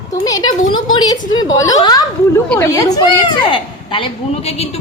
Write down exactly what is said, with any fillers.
তুমি এটা বুনু পরিয়েছে, তুমি বলো। বুনু পরিয়েছে, তাহলে বুনুকে কিন্তু